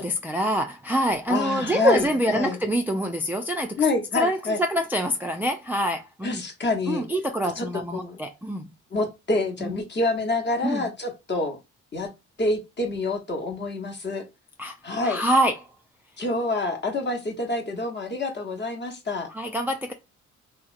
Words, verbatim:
ですから、はい。あの、ああ、全部が全部やらはいはい。なくてもいいと思うんですよ。じゃないと、くはいつ辛い臭はいはい。くなっちゃいますからね。はい。うん。確かうん、に。いいところじゃ、ちょっはそのまま持っとこて。うん。う、持って、じゃ、うん。見極めながら、うん。ちょっとやっていってみようと思います。あ、はい。はい。今日はアドバイスいただいてどうもありがとうございました。はい、頑張ってく